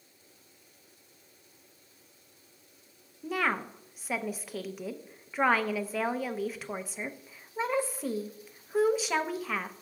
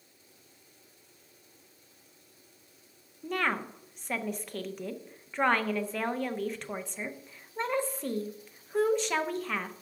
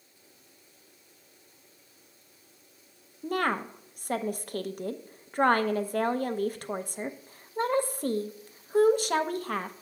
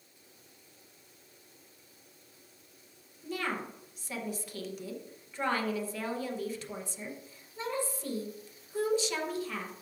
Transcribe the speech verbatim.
"Now," said Miss Katydid, drawing an azalea leaf towards her, "let us see. Whom shall we have?